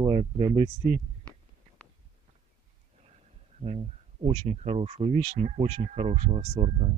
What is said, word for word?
приобрести очень хорошую вишню, очень хорошего сорта.